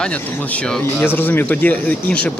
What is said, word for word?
Тому що... Я зрозумів. Тоді інше